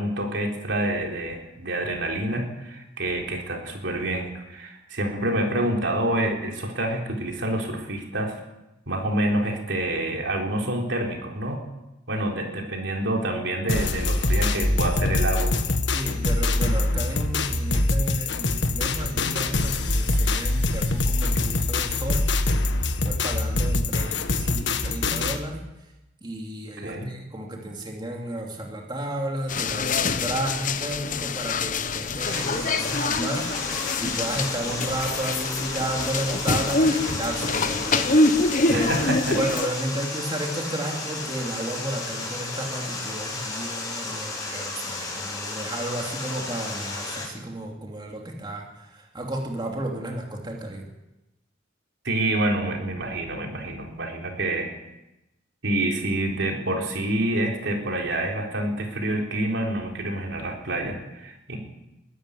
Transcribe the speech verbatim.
un toque extra de, de- de adrenalina que, que está súper bien. Siempre me he preguntado, eh, esos trajes que utilizan los surfistas, más o menos, este, algunos son térmicos, ¿no? Bueno, de- dependiendo también de, de lo fría que pueda ser el agua. Sí, pero bueno, acá en, en este, en mi idioma, hay idiomas que tienen que hacen como el uso del surf, puedes pagando entre quince y treinta dólares, y Ok. ellos te, como que te enseñan a usar la tabla, te dan el traje térmico para que te quede más y puedas estar un rato así dándole la tabla y explicando. Y bueno, obviamente hay que usar estos trajes porque el agua por acá no está particular. No es algo así como para bañarse, así como, como algo que está acostumbrado por lo menos en las costas del Caribe. Sí, bueno, me, me imagino, me imagino, me imagino que sí, sí, de por sí, este, por allá es bastante frío el clima, no me quiero imaginar las playas.